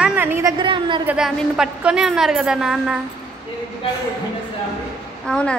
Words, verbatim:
నాన్న నీ దగ్గరే ఉన్నారు కదా, నిన్ను పట్టుకొనే ఉన్నారు కదా నాన్న. అవునా?